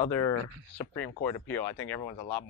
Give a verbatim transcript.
other Supreme Court appeal, I think everyone's a lot